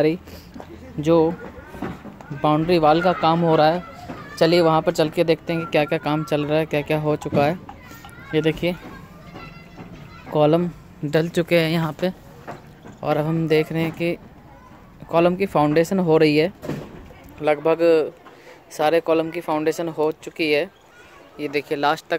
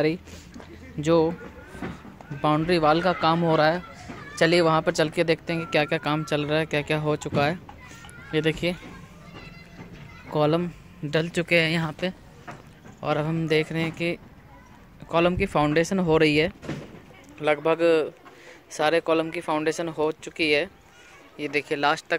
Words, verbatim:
जो boundary wall का काम हो रहा है, चलिए वहाँ पर चल के देखते हैं कि क्या क्या काम चल रहा है, क्या क्या हो चुका है। ये देखिए कॉलम डल चुके हैं यहाँ पे, और अब हम देख रहे हैं कि कॉलम की फाउंडेशन हो रही है। लगभग सारे कॉलम की फाउंडेशन हो चुकी है। ये देखिए लास्ट तक